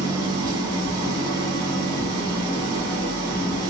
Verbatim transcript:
(no speech)